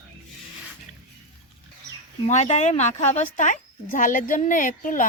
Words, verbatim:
ময়দায় মাখা অবস্থায় ঝালের জন্য একটু